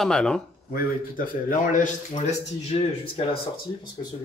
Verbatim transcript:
Pas mal, hein? Oui, oui, tout à fait. Là, on laisse, on laisse tiger jusqu'à la sortie parce que celui